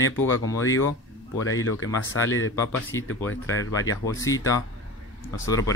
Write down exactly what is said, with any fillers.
En época, como digo, por ahí lo que más sale de papas, sí te puedes traer varias bolsitas. Nosotros por